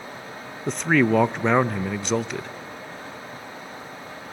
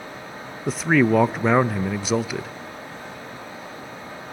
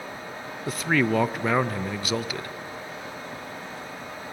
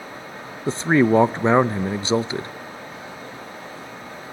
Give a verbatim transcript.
The three walked round him and exulted.